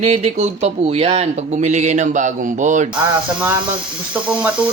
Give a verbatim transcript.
Dinidecode pa po yan pag bumili kayo ng bagong board. Ah, sa mga mag- gusto pong matuto